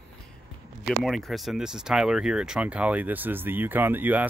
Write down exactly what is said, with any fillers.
Good morning, Kristen. This is Tyler here at Troncalli. This is the Yukon that you asked